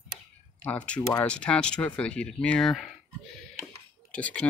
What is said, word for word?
I have two wires attached to it for the heated mirror. Disconnect.